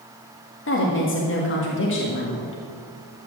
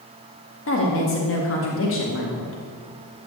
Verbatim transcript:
That admits of no contradiction, my lord.